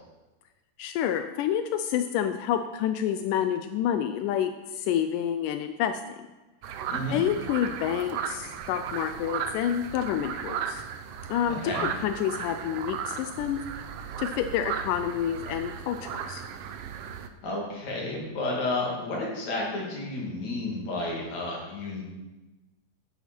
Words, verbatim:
Sure, financial systems help countries manage money, like saving and investing. They include banks, stock markets, and government rules. Um, different countries have unique systems to fit their economies and cultures. Okay, but uh, what exactly do you mean by uh,